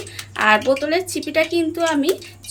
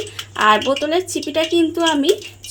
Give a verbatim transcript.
আর বোতলের ছিপিটা কিন্তু আমি